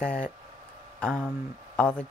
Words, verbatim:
that um, all the